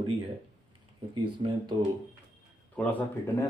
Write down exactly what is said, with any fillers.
जरूरी है क्योंकि इसमें तो थोड़ा सा फिटनेस